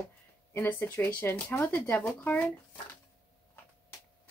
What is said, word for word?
in a situation. Tell me about the Devil card.